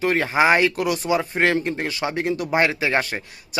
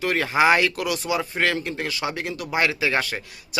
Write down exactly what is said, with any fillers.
তৈরি high cross war frame কিন্তু সবই কিন্তু বাইরে থেকে আসে।